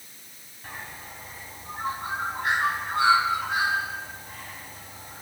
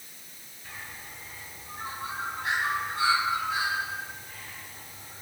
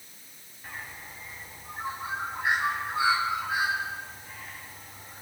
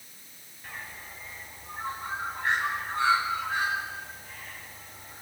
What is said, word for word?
(no speech)